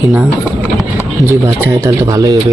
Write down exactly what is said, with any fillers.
কিনা যদি বাচ্চা হয় তাহলে তো ভালোই হবে।